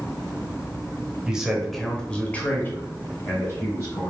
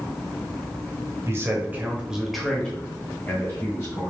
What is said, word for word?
He said the Count was a traitor and that he was going